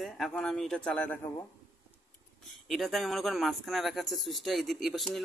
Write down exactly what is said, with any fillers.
এখন আমি এটা চালায় দেখাবো। এটাতে আমি মনে করেন মাঝখানে রাখাচ্ছে সুইচটা, এই পাশে